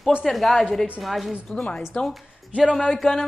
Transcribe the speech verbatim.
postergar direitos de imagens e tudo mais. Então, Jeromel e Kahneman